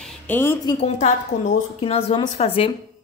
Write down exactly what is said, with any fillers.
Entre em contato conosco que nós vamos fazer